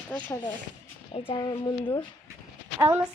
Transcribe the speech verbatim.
তো ছোট এই যে আমার বন্ধু এখন